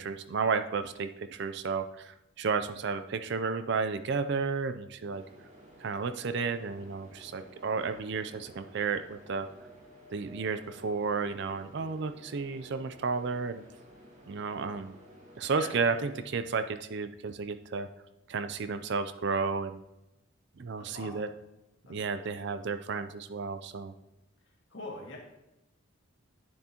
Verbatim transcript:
pictures. My wife loves to take pictures, so she always wants to have a picture of everybody together, and she like kind of looks at it, and you know, just like all every year she has to compare it with the the years before, you know, and oh look, you see, you're so much taller, and you know, um, so it's good. I think the kids like it too because they get to kind of see themselves grow and you know see that Wow. That's yeah they have their friends as well. So cool. Yeah.